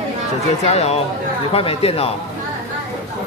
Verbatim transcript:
姐姐加油，你快没电了。